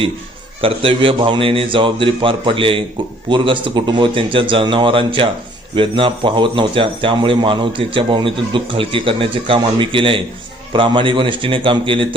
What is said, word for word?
कर्तव्य भावनेने जबाबदारी पार पडली आहे. पूरग्रस्त कुटुंब त्यांच्या जनावरांच्या वेदना पाहत नव्हत्या, त्यामुळे मानवतेच्या भावनेतून दुःख हलके करण्याचे काम आम्ही केले आहे. प्रामाणिक व निष्ठेने काम केले